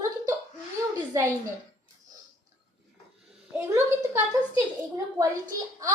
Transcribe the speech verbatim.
কিন্তু নিউ ডিজাইনের, এগুলো কিন্তু কাঁথা স্টিচ, এগুলো কোয়ালিটি